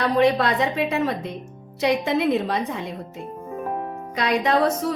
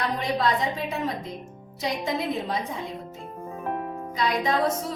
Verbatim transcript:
त्यामुळे बाजारपेठांमध्ये चैतन्य निर्माण झाले होते. कायदा व